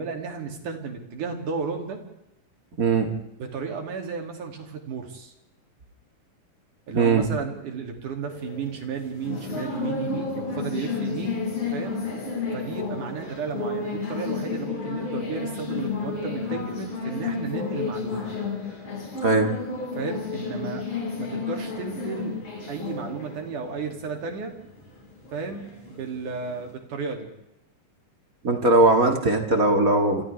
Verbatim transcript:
ان احنا نستخدم اتجاه الدوران ده امم بطريقه ما، زي مثلا شفره مورس، اللي هو مثلا الالكترون لف يمين شمال يمين شمال يمين يمين، يبقى فاضل يلف يمين، فاهم؟ فدي يبقى معناها دلاله معينه. دي الطريقه الوحيده اللي ممكن نقدر بيها نستخدم الكوانتم انتنجمنت في ان احنا ننقل معلومه. ايوه فاهم؟ انما ما تقدرش تنقل اي معلومه ثانيه او اي رساله ثانيه، فاهم؟ بال بالطريقه دي. ما انت لو عملت، انت لو لو